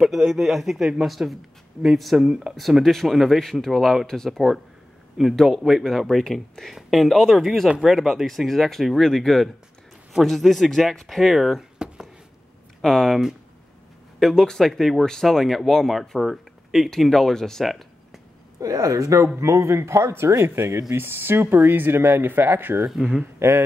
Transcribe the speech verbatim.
but they, they, I think they must have made some some additional innovation to allow it to support an adult weight without breaking. And all the reviews I've read about these things is actually really good. For instance, this exact pair, um, it looks like they were selling at Walmart for eighteen dollars a set. Yeah, there's no moving parts or anything. It'd be super easy to manufacture. Mm-hmm. And